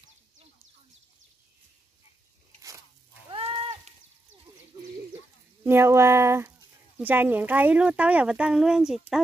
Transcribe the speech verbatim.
nhiều uh, dài những cái lúa tao giờ vào tăng nuôi anh chị tao